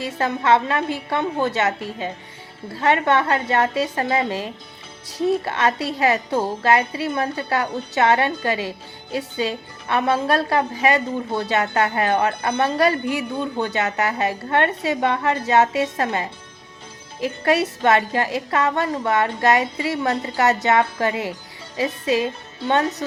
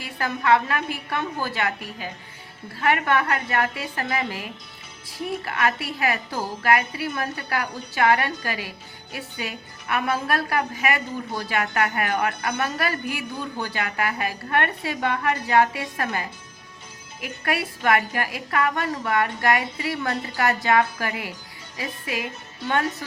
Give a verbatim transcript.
की संभावना भी कम हो जाती है। घर बाहर जाते समय में छींक आती है तो गायत्री मंत्र का उच्चारण करें। इससे अमंगल का भय दूर हो जाता है और अमंगल भी दूर हो जाता है। घर से बाहर जाते समय इक्कीस बार या इक्यावन बार गायत्री मंत्र का जाप करें। इससे मन